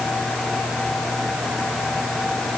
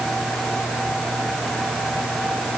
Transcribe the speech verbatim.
(no speech)